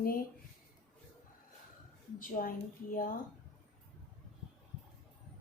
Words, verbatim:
ने ज्वाइन किया।